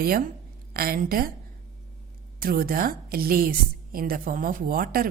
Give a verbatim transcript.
and through the leaves in the form of water